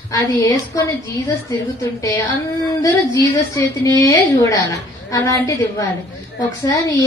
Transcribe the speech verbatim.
అది వేసుకొని జీసస్ తిరుగుతుంటే అందరూ జీసస్ చేతినే చూడాల, అలాంటిది ఇవ్వాలి. ఒకసారి